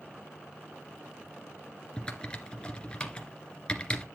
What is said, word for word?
(no speech)